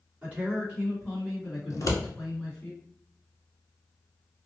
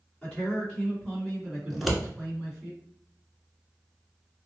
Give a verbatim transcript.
A terror came upon me, but I could not explain my fear.